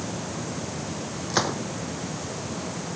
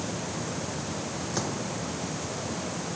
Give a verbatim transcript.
(no speech)